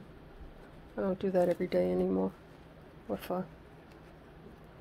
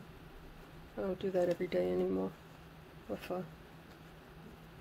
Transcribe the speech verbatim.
I don't do that every day anymore. What fun.